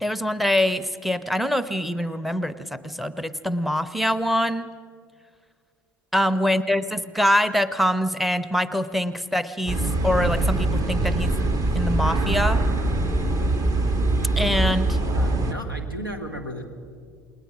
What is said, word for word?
There was one that I skipped. I don't know if you even remember this episode, but it's the mafia one. Um, when there's this guy that comes and Michael thinks that he's, or like some people think that he's in the mafia. And no, I do not remember that.